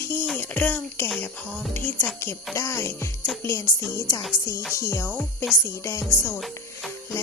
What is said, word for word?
ที่เริ่มแก่พร้อมที่จะเก็บได้จะเปลี่ยนสีจากสีเขียวเป็นสีแดงสดและ